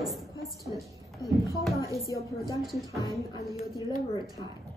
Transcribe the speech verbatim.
Next question. Um, how long is your production time and your delivery time?